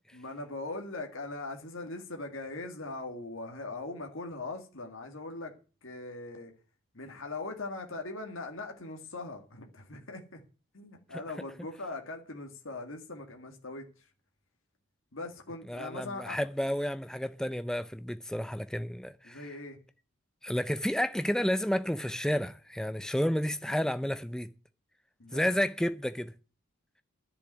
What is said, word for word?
ما انا بقول لك انا اساسا لسه بجهزها وهقوم اكلها اصلا. عايز اقول لك آه، من حلاوتها انا تقريبا نقنقت نصها انت فاهم. انا بطبخها اكلت نصها لسه ما ما استويتش. بس كنت لا، انا مثلا بحب قوي اعمل حاجات تانية بقى في البيت صراحة، لكن زي ايه؟ لكن في اكل كده لازم اكله في الشارع، يعني الشاورما دي استحالة اعملها في البيت. زي زي زي الكبدة كده.